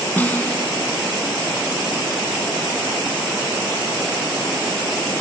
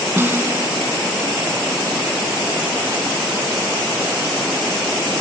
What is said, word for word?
(no speech)